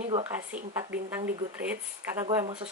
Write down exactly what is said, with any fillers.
Ini gue kasih empat bintang di Goodreads karena gue emang suka